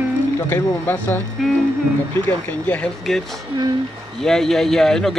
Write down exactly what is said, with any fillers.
Kutoka hivyo Mombasa, mkapiga mkaingia Health Gate. Mm. Yeah yeah yeah, you know